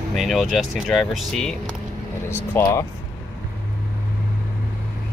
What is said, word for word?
Manual adjusting driver's seat. It is cloth.